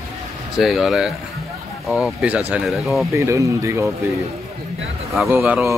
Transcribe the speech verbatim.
Sing golek kopi sajane rek, kopi ndi kopi. Aku karo